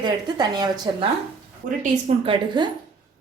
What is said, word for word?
இதை எடுத்து தனியாக வச்சிடலாம். ஒரு டீஸ்பூன் கடுகு,